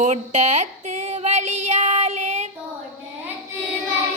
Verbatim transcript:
தோட்டத்து வழியாலே